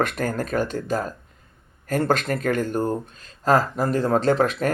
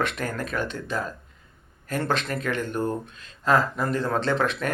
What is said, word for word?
ಪ್ರಶ್ನೆಯನ್ನು ಕೇಳ್ತಿದ್ದಾಳೆ. ಹೆಂಗೆ ಪ್ರಶ್ನೆ ಕೇಳಿದ್ಲು? ಹಾಂ, ನಂದು ಇದು ಮೊದಲೇ ಪ್ರಶ್ನೆ.